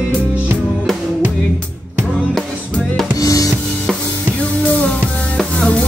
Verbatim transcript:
(no speech)